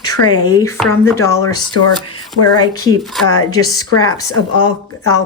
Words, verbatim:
tray from the dollar store where I keep uh, just scraps of all, all